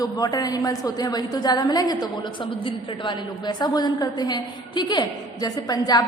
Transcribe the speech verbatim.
जो water animals होते हैं वही तो ज़्यादा मिलेंगे, तो वो लोग समुद्री तट वाले लोग वैसा भोजन करते हैं। ठीक है, जैसे पंजाब